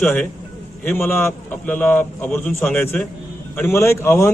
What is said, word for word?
आहे हे मला आपल्याला आवर्जून सांगायचंय आणि मला एक आव्हान